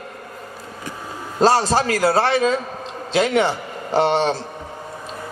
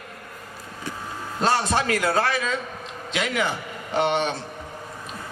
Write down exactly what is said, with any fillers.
ล่างสามีละไรเลยใจเนี่ย